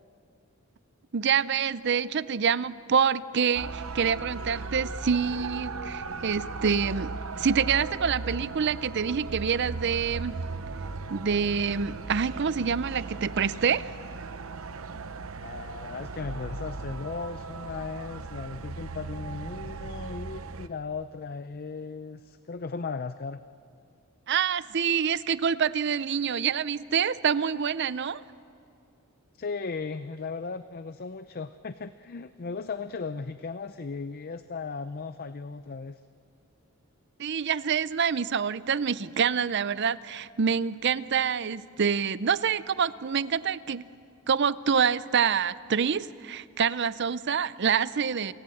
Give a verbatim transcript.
Ya ves, de hecho te llamo porque quería preguntarte si, este, si te quedaste con la película que te dije que vieras de, de, ay, ¿cómo se llama la que te presté? Ah, es que me prestaste dos. Una es La difícil para un niño y la otra es, creo que fue Madagascar. Ah, sí, es que culpa tiene el niño. ¿Ya la viste? Está muy buena, ¿no? Sí, la verdad me gustó mucho. Me gustan mucho los mexicanos y esta no falló otra vez. Sí, ya sé, es una de mis favoritas mexicanas, la verdad. Me encanta, este, no sé cómo, me encanta que cómo actúa esta actriz, Carla Souza, la hace de